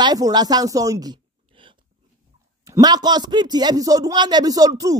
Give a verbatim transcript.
iPhone ra Samsung. Marcus Script episode one, episode two.